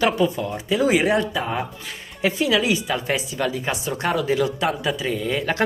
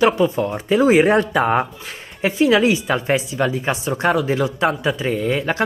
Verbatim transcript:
troppo forte. Lui in realtà è finalista al Festival di Castrocaro dell'ottantatré. La